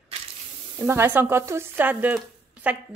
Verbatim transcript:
Il me reste encore tout ça de sacs